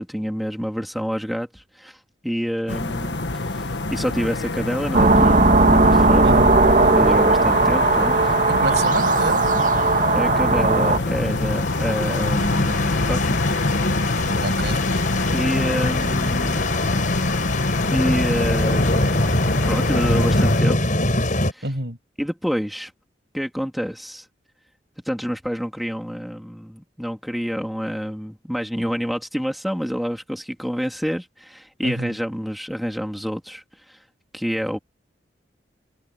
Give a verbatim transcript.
eu tinha mesmo aversão aos gatos e, uh, e só tive essa cadela na altura, muito fofa, durou bastante tempo. Pronto. Como é que se chama? A cadela era uh, Toki. E, uh, e uh, pronto, durou bastante tempo. Uhum. E depois, o que acontece? Portanto, os meus pais não queriam, um, não queriam um, mais nenhum animal de estimação, mas eu lá os consegui convencer e uhum. arranjamos, arranjamos outros, que é o